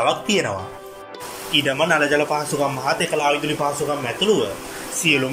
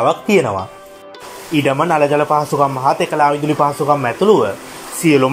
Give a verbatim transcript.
වක් තියෙනවා. ඉඩම නලජල පහසුකම් හා තෙකලා විදුලි පහසුකම් ඇතුළුව සියලුම